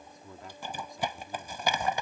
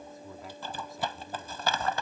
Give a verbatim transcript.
So we're back to the other side here.